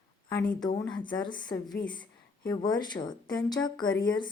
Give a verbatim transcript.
आणि दोन हजार सव्वीस हे वर्ष त्यांच्या करिअर्स